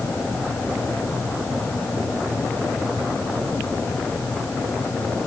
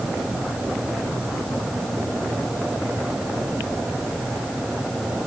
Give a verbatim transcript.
(no speech)